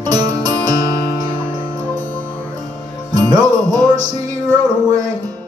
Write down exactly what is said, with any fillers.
No, the horse he rode away